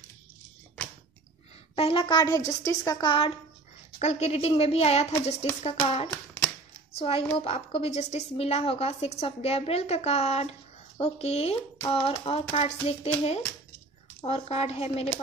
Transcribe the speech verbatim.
पहला कार्ड है जस्टिस का कार्ड। कल की रीडिंग में भी आया था जस्टिस का कार्ड। सो आई होप आपको भी जस्टिस मिला होगा। सिक्स ऑफ गैब्रियल का कार्ड। ओके, और और कार्ड्स देखते हैं। और कार्ड है मेरे पास।